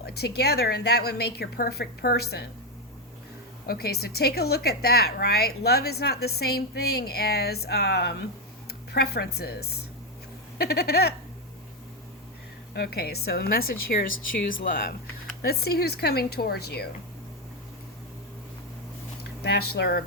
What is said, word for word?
together, and that would make your perfect person. Okay, so take a look at that, right? Love is not the same thing as um, preferences. Okay, so the message here is choose love. Let's see who's coming towards you. Bachelor or